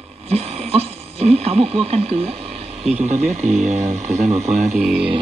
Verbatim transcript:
Có cáo buộc vô căn cứ. Như chúng ta biết thì thời gian vừa qua thì